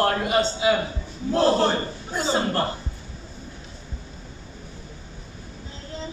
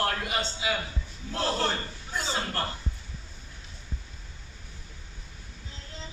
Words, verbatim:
U S M mohon sembah.